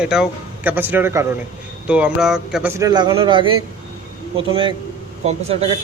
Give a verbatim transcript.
এটাও ক্যাপাসিটারের কারণে। তো আমরা ক্যাপাসিটার লাগানোর আগে প্রথমে কম্প্রেসারটাকে